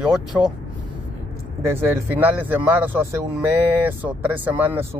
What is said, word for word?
ocho, desde el finales de marzo, hace un mes o tres semanas